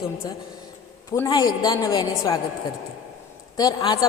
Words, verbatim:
तुमचं पुन्हा एकदा नव्याने स्वागत करते. तर आज